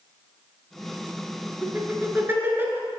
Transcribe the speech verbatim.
(no speech)